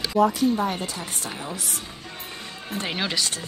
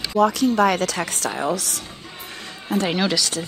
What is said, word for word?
walking by the textiles, and I noticed